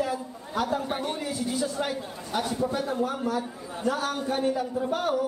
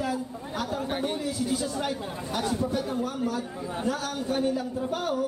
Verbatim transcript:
At ang Pangulo, si Jesus Christ at si Propeta Muhammad na ang kanilang trabaho